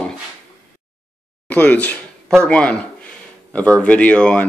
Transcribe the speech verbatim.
Concludes part one of our video on